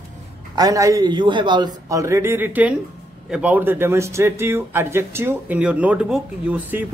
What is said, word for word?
And I, you have already written about the demonstrative adjective in your notebook. You see